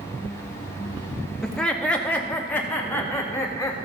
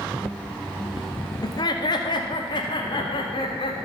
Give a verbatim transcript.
(no speech)